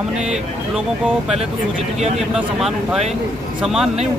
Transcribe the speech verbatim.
हमने लोगों को पहले तो सूचित किया कि अपना सामान उठाए, सामान नहीं